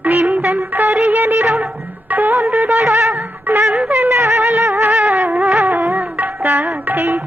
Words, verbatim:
நிந்தன் கரிய நிறம் தோன்றுதடா நந்தனாலா காக்கை